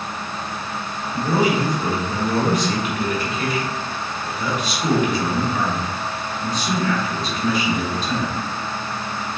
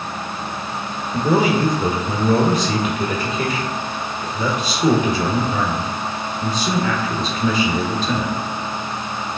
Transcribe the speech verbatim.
Burley Youth Club Monroe received a good education, but left school to join the Army, and soon after was commissioned a lieutenant.